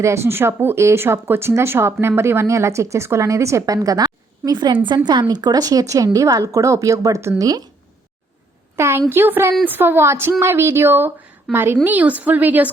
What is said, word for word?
Ration shop ఏ షాప్కి వచ్చిందా, shop number, ఇవన్నీ ఎలా చెక్ చేసుకోవాలనేది చెప్పాను కదా. మీ ఫ్రెండ్స్ అండ్ ఫ్యామిలీకి కూడా షేర్ చేయండి, వాళ్ళకి కూడా ఉపయోగపడుతుంది. Thank you friends for watching my video. మరిన్ని యూస్ఫుల్ వీడియోస్